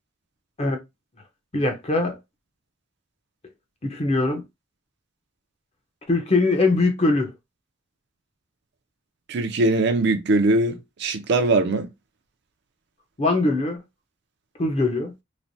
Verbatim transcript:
Evet. Bir dakika. Düşünüyorum. Türkiye'nin en büyük gölü. Türkiye'nin en büyük gölü. Şıklar var mı? Van Gölü. Tuz Gölü.